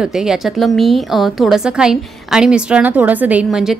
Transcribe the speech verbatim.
होते, याच्यातलं मी थोडंसं खाईन आणि मिस्टरांना थोडंसं देईन, म्हणजे